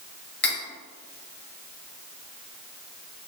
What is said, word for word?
(no speech)